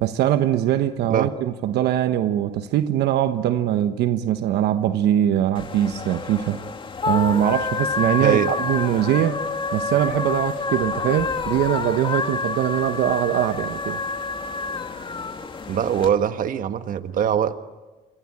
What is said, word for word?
بس انا بالنسبه لي كهوايتي لا. المفضله يعني وتسليتي ان انا اقعد قدام جيمز، مثلا العب ببجي، العب بيس، فيفا. أه ما اعرفش، بحس مع ان هي هي العاب مؤذيه، بس انا بحب اضيع وقت كده، انت فاهم؟ دي انا دي هوايتي المفضله، ان انا افضل اقعد العب يعني كده. لا، هو ده حقيقي عامة، هي بتضيع وقت.